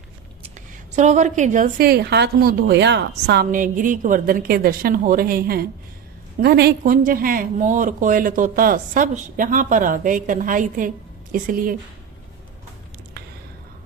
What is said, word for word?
सरोवर के जल से हाथ मुंह धोया, सामने गिरी गोवर्धन के दर्शन हो रहे हैं। घने कुंज हैं, मोर कोयल तोता सब यहाँ पर आ गए। कन्हई थे इसलिए।